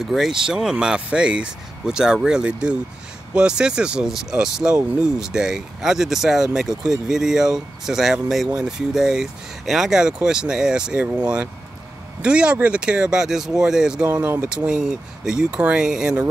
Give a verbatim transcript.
Great, showing my face, which I rarely do. Well, since it's a, a slow news day, I just decided to make a quick video since I haven't made one in a few days. And I got a question to ask everyone. Do y'all really care about this war that is going on between the Ukraine and the